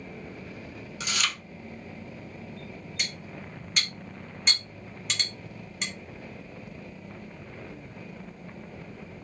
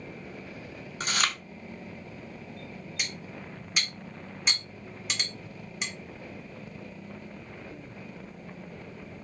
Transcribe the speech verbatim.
(no speech)